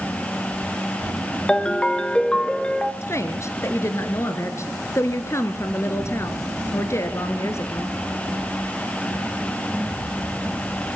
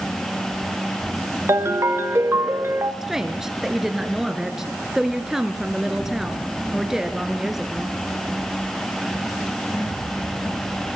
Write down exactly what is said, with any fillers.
Strange that you did not know of it, though you come from the little town, or did long years ago.